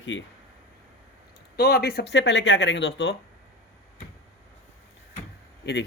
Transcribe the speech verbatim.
देखिए, तो अभी सबसे पहले क्या करेंगे दोस्तों, ये देखिए